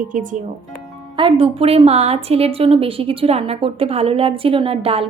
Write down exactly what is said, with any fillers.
থেকে যেও। আর দুপুরে মা ছেলের জন্য বেশি কিছু রান্না করতে ভালো লাগছিল না, ডাল